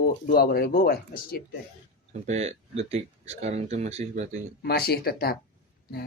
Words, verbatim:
dua ribu weh masjid teh. Sampai detik sekarang tuh masih berarti masih tetap. Nah,